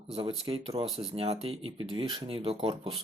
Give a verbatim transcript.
Заводський трос знятий і підвішений до корпусу.